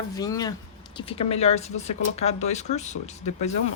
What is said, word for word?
travinha, que fica melhor se você colocar dois cursores. Depois eu mostro.